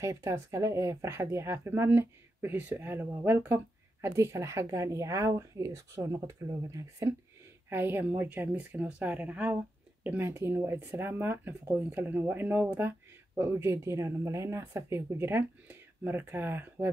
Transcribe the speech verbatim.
qaybtaas kale ee farxad iyo caafimaadne wixii su'aalo waa welcome haddii kale xaggan iyo caawa iyo isku soo noqodka loo wanaagsan hayaha mooja miiska noo saaran caawa dhammaantiina waa idin salaamaa nafaqooyin kalena waa inoo wadaa waa ujeediinaan malaynaa safay ku jiraan marka